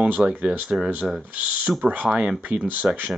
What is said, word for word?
like this, there is a super high impedance section